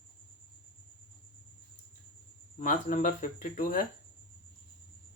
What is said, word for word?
Marks number fifty to है।